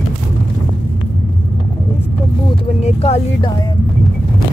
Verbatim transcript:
इसका भूत बन गया काली डायन।